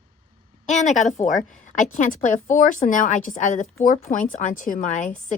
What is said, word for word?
And I got a four. I can't play a four, so now I just added the four points onto my six